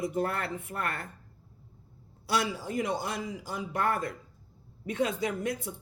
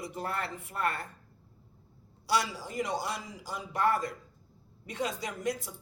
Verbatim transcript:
to glide and fly, un, you know, un, unbothered, because they're meant to